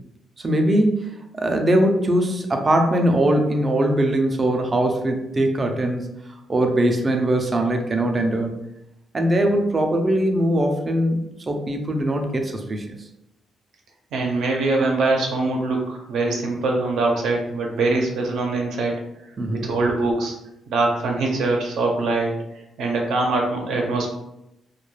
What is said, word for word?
So maybe uh, they would choose apartment all in all buildings or house with thick curtains or basement where sunlight cannot enter. And they would probably move often so people do not get suspicious. And maybe a vampire's home would look very simple on the outside, but very special on the inside, with Mhm. old books, dark furniture, soft light, and a calm atmo- atmosphere.